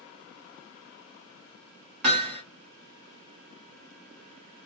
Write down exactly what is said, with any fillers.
(no speech)